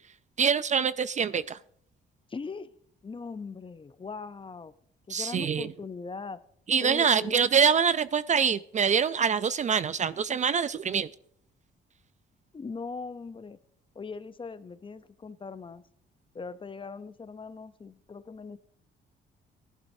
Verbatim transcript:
Dieron solamente cien becas. ¡Eh! No, hombre, wow, qué gran Sí. oportunidad. Y no es Oye, nada, que no te daban la respuesta ahí. Me la dieron a las dos semanas, o sea, dos semanas de sufrimiento. no, hombre. Oye, Elizabeth, me tienes que contar más. Pero ahorita llegaron mis hermanos y creo que me